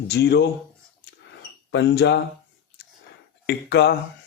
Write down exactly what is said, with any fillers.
zero पंजा इक्का